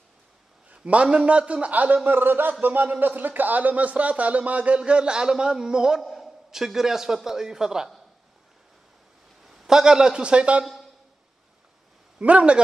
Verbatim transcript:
ማንነትን አለመረዳት በማንነት ልክ አለመስራት አለማገልገል አለመሆን ችግር ያስፈጥራል ታቃላችሁ ሰይጣን ምንም ነገር